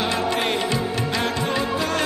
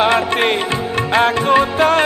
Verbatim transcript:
একতা